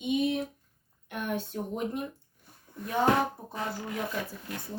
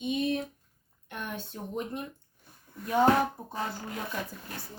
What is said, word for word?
І е, сьогодні я покажу, яке це крісло.